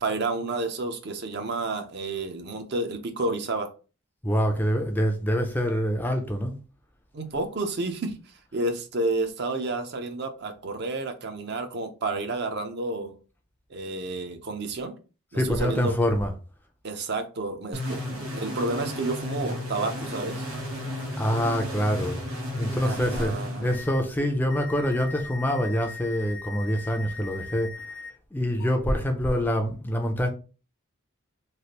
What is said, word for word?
para ir a uno de esos que se llama eh, el monte, el Pico de Orizaba. Wow, que debe, de- debe ser alto, ¿no? Un poco, sí. Este, he estado ya saliendo a, a correr, a caminar, como para ir agarrando eh, condición. Me Sí, estoy ponerte en saliendo. forma. Exacto. me- es- El problema es que yo fumo tabaco, ¿sabes? Ah, claro. Entonces, eh, Ajá. eso sí, yo me acuerdo, yo antes fumaba, ya hace como diez años que lo dejé. Y yo, por ejemplo, la, la montaña